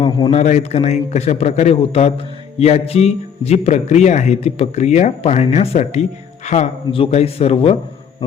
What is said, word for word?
होणार आहेत का नाही, कशा प्रकारे होतात, याची जी प्रक्रिया आहे ती प्रक्रिया पाहण्यासाठी हा जो काही सर्व